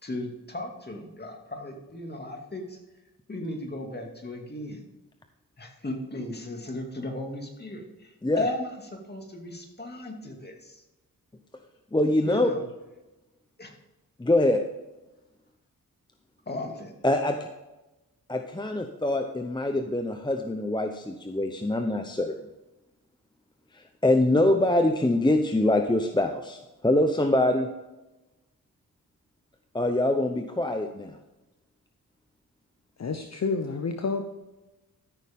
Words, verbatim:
to talk to him. I probably, you know, I think we need to go back to again being sensitive to the Holy Spirit. Yeah. Am I supposed to respond to this? Well, you know, you know go ahead. Oh, I, I, I kind of thought it might have been a husband and wife situation. I'm not certain. And nobody can get you like your spouse. Hello, somebody? Oh, y'all gonna be quiet now. That's true. I recall.